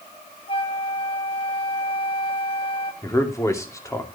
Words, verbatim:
You heard voices talk.